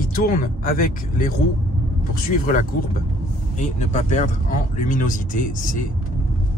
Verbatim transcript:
Il tourne avec les roues pour suivre la courbe et ne pas perdre en luminosité. C'est